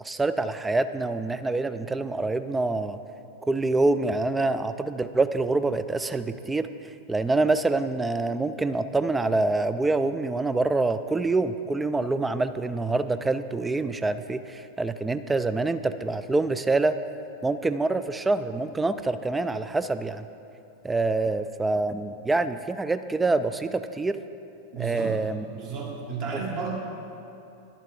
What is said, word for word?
أثّرت على حياتنا وإن إحنا بقينا بنكلم قرايبنا كل يوم. يعني أنا أعتقد دلوقتي الغُربة بقت أسهل بكتير، لإن أنا مثلًا ممكن أطمن على أبويا وأمي وأنا برّه كل يوم، كل يوم أقول لهم عملتوا إيه النهارده، كلتوا إيه، مش عارف إيه. لكن أنت زمان أنت بتبعت لهم رسالة ممكن مرّة في الشهر، ممكن أكتر كمان على حسب يعني. آآ ف يعني في حاجات كده بسيطة كتير. آمم بالضبط. أنت عارف برضه